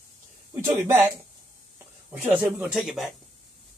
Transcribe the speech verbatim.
We took it back. Or should I say we're going to take it back.